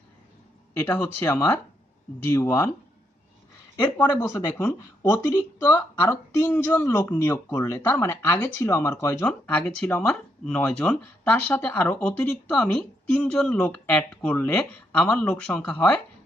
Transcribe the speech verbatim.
এটা হচ্ছে আমার ডি ওয়ান। এরপরে বসে দেখুন অতিরিক্ত আরো তিনজন লোক নিয়োগ করলে, তার মানে আগে ছিল আমার কয়জন, আগে ছিল আমার নয় জন, তার সাথে আরো অতিরিক্ত আমি তিনজন লোক অ্যাড করলে আমার লোক সংখ্যা হয়